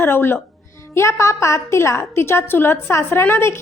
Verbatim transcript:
ठरवलं. या पापात तिला तिच्या चुलत सासऱ्यांना देखील